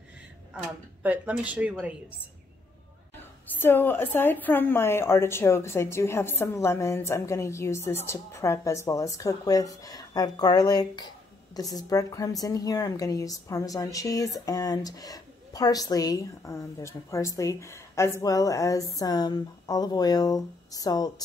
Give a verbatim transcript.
Um, but let me show you what I use. So aside from my artichokes, I do have some lemons. I'm going to use this to prep as well as cook with. I have garlic. This is breadcrumbs in here. I'm going to use Parmesan cheese and parsley. Um, there's my parsley, as well as some olive oil, salt,